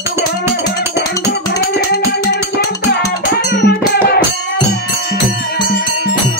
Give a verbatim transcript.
(no speech)